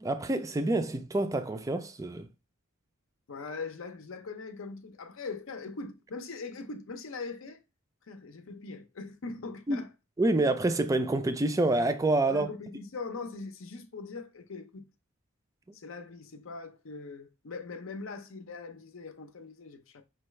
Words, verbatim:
Après, c'est bien, si toi, t'as confiance. euh, Ouais, je la, je la connais comme truc. Après, frère, écoute, même si, écoute, même si elle avait fait, frère, j'ai fait pire. Donc là, Oui, mais après, c'est pas une compétition. À quoi c'est pas une alors? compétition. Non, c'est c'est juste pour dire que, écoute, c'est la vie. C'est pas que. Même, même même là, si là, elle me disait, elle rentrait, elle me disait, j'ai fait